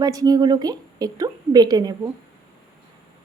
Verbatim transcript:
বা ঝিঙেগুলোকে একটু বেটে নেব।